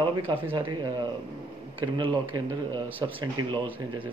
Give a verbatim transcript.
अलावा भी काफ़ी सारे क्रिमिनल लॉ के अंदर सब्सटेंटिव लॉज हैं, जैसे